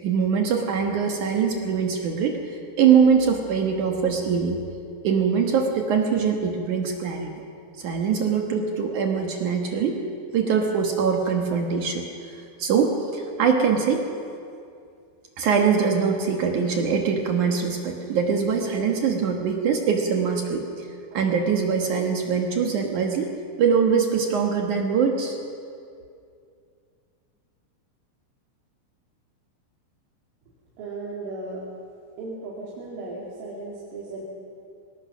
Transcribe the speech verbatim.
In moments of anger, silence prevents regret. In moments of pain, it offers healing. In moments of confusion, it brings clarity. Silence allows truth to emerge naturally without force or confrontation. So, I can say silence does not seek attention, yet it commands respect. That is why silence is not weakness, it is a mastery. And that is why silence, when chosen wisely, will always be stronger than words. And uh, in professional life, silence plays a